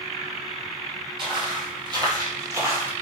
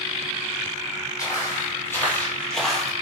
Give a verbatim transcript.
(no speech)